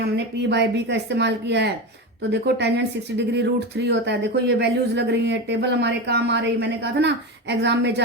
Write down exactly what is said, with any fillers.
हमने P by B का इस्तेमाल किया है तो देखो tangent sixty degree root three होता है। देखो ये वैल्यूज लग रही है, टेबल हमारे काम आ रही है। मैंने कहा था ना एग्जाम में